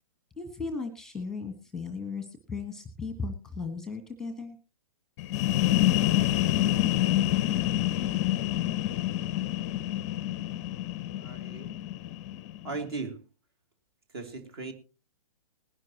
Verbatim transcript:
You feel like sharing failures brings people closer together? I I do because it create